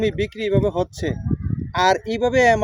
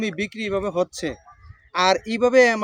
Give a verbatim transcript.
বিক্রি এভাবে হচ্ছে আর এইভাবে